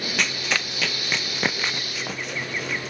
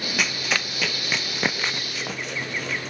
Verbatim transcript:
(no speech)